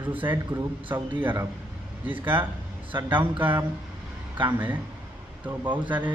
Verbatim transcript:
रुसैड group Saudi अरब, जिसका shutdown का काम है। तो बहुत सारे